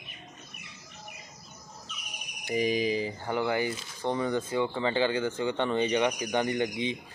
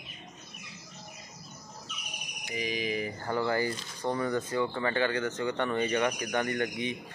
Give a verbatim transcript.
ਤੇ hello guys, ਸੋ ਮੈਨੂੰ ਦੱਸਿਓ, ਕਮੈਂਟ ਕਰਕੇ ਦੱਸਿਓ ਕਿ ਤੁਹਾਨੂੰ ਇਹ ਜਗ੍ਹਾ ਕਿੱਦਾਂ ਦੀ ਲੱਗੀ।